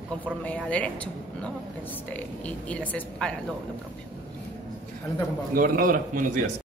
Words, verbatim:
conforme a derecho, ¿no? Este, y, y les es lo, lo propio. Gobernadora, buenos días.